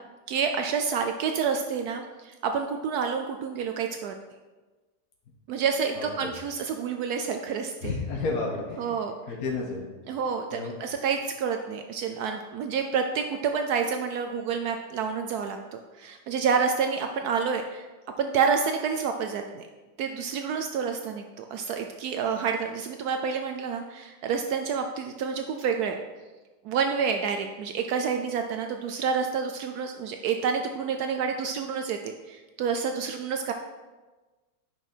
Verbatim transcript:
की अशा सारखेच रस्ते ना, आपण कुठून आलो आणि कुठून गेलो काहीच कळत नाही. म्हणजे असं इतकं बापरे! कन्फ्यूज असं भुलभुलैयासारखे रस्ते. अरे बापरे! हो. कठीणच आहे. हो, तर असं काहीच कळत नाही. असे अन् म्हणजे प्रत्येक कुठं पण जायचं म्हटल्यावर Google मॅप लावूनच जावं लागतं. म्हणजे ज्या रस्त्याने आपण आलोय, आपण त्या रस्त्याने कधीच वापस जात नाही. ते दुसरीकडूनच तो रस्ता निघतो. असं इतकी अ, हार्ड जसं मी तुम्हाला पहिले म्हटलं ना, रस्त्यांच्या बाबतीत इथं म्हणजे खूप वेगळं आहे. वन वे आहे डायरेक्ट म्हणजे एका साइडनी जाताना तर दुसरा रस्ता दुसरीकडूनच म्हणजे येताना तिकडून येताना गाडी दुसरीकडूनच येते. तो रस्ता दुसरीकडूनच का